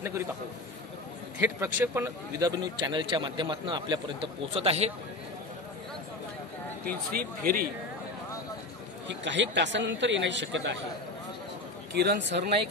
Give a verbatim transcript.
करीत आहोत थेट प्रक्षेपण विदर्भ न्यूज चॅनलच्या माध्यमातून आपल्यापर्यंत पोहोचत आहे। तिसरी फेरी ही काही तासानंतर येण्याची शक्यता आहे। किरण सरनाईक